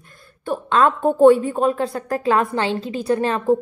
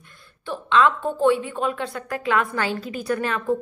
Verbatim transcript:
तो आपको कोई भी कॉल कर सकता है। क्लास नाइन की टीचर ने आपको